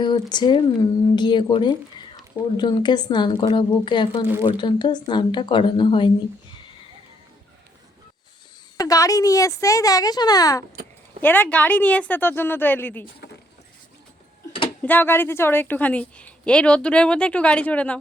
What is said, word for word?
হচ্ছে গিয়ে করে অর্জুনকে স্নান করাবো, ওকে এখনো পর্যন্ত স্নানটা করানো হয়নি। গাড়ি নিয়ে এসছে, দেখেছো না, এরা গাড়ি নিয়ে এসছে তোর জন্য তো এলিদি। যাও গাড়িতে চড়ো একটুখানি, এই রোদ্দুরের মধ্যে একটু গাড়ি চড়ে নাও।